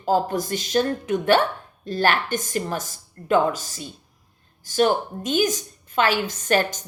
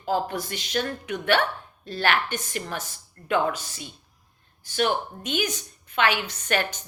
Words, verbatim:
opposition to the latissimus dorsi. So these five sets